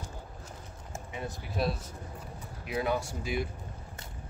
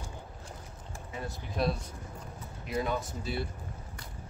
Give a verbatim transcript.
And it's because you're an awesome dude.